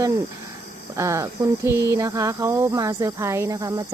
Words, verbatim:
คุณทีนะคะเขามาเซอร์ไพรส์นะคะมา